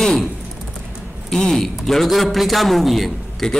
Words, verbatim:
fin. Y yo lo quiero explicar muy bien, que